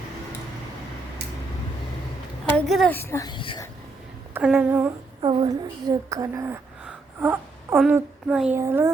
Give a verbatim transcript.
Arkadaşlar kanala abone olmayı unutmayalım.